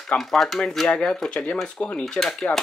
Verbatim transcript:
Compartment दिया गया है। तो चलिए मैं इसको नीचे रख के आप